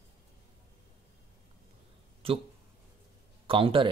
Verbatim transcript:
जो काउंटर